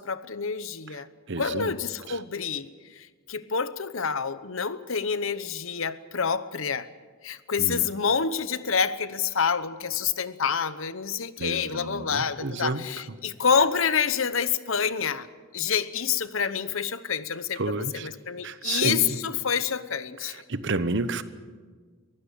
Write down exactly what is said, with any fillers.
própria energia. Quando eu Exato. descobri que Portugal não tem energia própria, com esses Hum. monte de treco que eles falam que é sustentável e não sei o quê, Exato, blá-blá-blá, tá-tá-tá, exato. e compra energia da Espanha, ge isso pra mim foi chocante, eu não sei pra você, Pois. mas pra mim Sim. isso foi chocante. E pra mim o que f